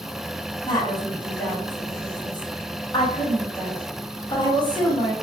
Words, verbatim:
That was a development. I couldn't have done it, but I will soon learn.